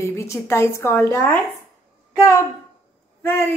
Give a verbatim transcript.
Baby cheetah is called as cub. Very